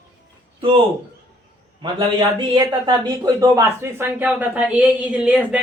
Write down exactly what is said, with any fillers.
तो मतलब यदि ए तथा बी कोई दो वास्तविक संख्या तथा ए इज लेस देन